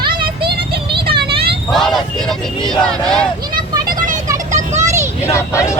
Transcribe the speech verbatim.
பாலஸ்தீனத்தின் மீதான பாலஸ்தீனத்தின் மீதான இனப்படுகொலை தடுக்க கோரி இனப்படுகொலை